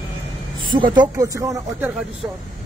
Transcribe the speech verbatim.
suka to close ka na hotel Radisson